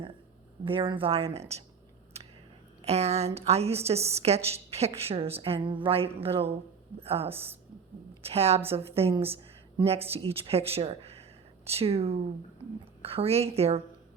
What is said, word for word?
their environment. And I used to sketch pictures and write little uh, tabs of things next to each picture to create their